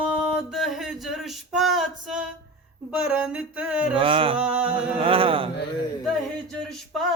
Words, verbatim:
د هجر شپاڅ برنت رشوا د هجر شپا